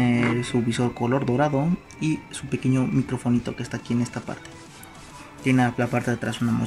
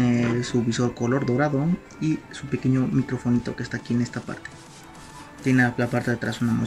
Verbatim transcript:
Eh, su visor color dorado y su pequeño microfonito que está aquí en esta parte. Tiene la parte de atrás una